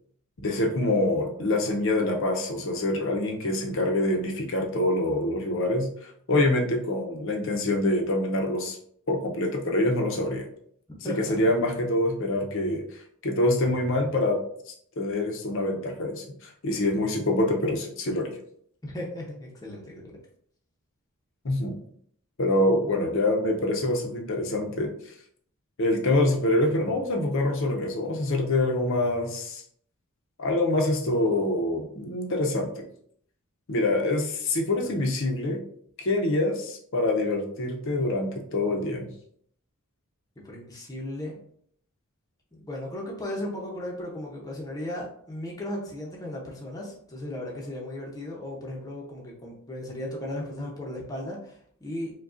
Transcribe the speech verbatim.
de ser como la semilla de la paz, o sea, ser alguien que se encargue de unificar todos lo- los lugares, obviamente con la intención de dominarlos por completo, pero ellos no lo sabrían. Así que sería más que todo esperar que, que todo esté muy mal para tener esto, una ventaja de eso. Y sí, es muy psicópata, pero sí, sí lo haría. Excelente, excelente. Ujú. Pero bueno, ya me parece bastante interesante el tema de los superhéroes, pero no vamos a enfocarnos solo en eso, vamos a hacerte algo más, algo más esto interesante. Mira, es- si fueras invisible, ¿qué harías para divertirte durante todo el día? Y por invisible. Bueno, creo que puede ser un poco cruel, pero como que ocasionaría micros accidentes con las personas. Entonces, la verdad que sería muy divertido. O, por ejemplo, como que comenzaría a tocar a las personas por la espalda y